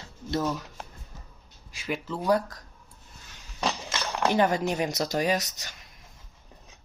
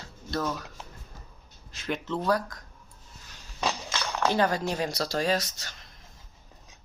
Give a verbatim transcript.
do świetlówek i nawet nie wiem, co to jest.